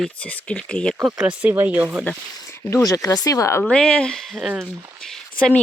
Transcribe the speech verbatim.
Дивіться, скільки, яка красива ягода. Дуже красива, але е, самі